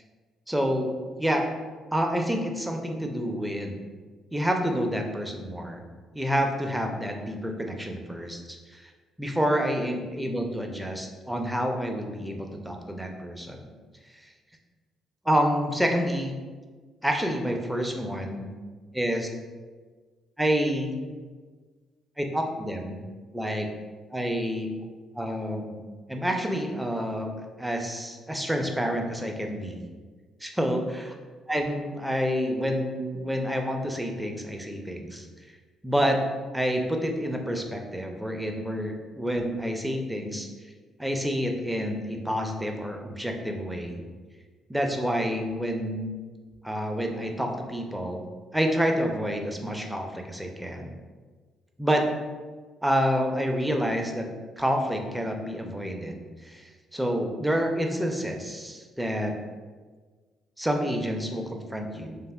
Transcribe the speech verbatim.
So yeah, uh, I think it's something to do with you have to know that person more. You have to have that deeper connection first before I am able to adjust on how I will be able to talk to that person. Um, secondly, actually, my first one is I I talk to them like I um I'm actually uh as as transparent as I can be. So I'm I when when I want to say things, I say things. But I put it in a perspective wherein where when I say things, I say it in a positive or objective way. That's why when uh when I talk to people, I try to avoid as much conflict as I can. But uh I realize that conflict cannot be avoided. So there are instances that some agents will confront you